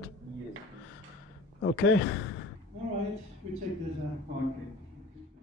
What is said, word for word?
Yes. Okay. All right, we check this out. Okay.